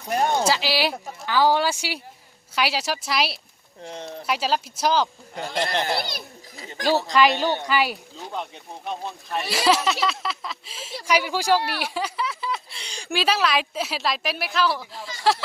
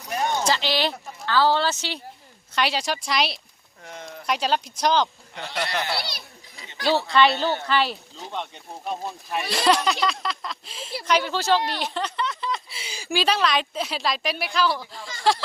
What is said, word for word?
จะเอเอาละสิใครจะชดใช้ใครจะรับผิดชอบลูกใครลูกใครรู้เปล่าเกตภูเข้าห้องใครใครเป็นผู้โชคดีมีตั้งหลายหลายเต็นท์ไม่เข้า